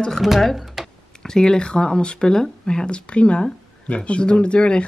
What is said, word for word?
gebruik. Dus hier liggen gewoon allemaal spullen. Maar ja, dat is prima. Ja, want we doen de deur dicht